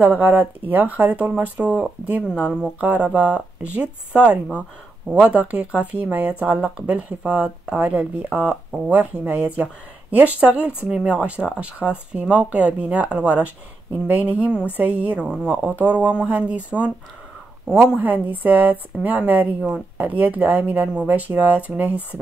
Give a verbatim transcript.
الغرض ينخرط المشروع ضمن المقاربة جد صارمة ودقيقة فيما يتعلق بالحفاظ على البيئة وحمايتها. يشتغل ثمانمائة وعشرة أشخاص في موقع بناء الورش، من بينهم مسيرون وأطر ومهندسون ومهندسات معماريون. اليد العاملة المباشرة تناهز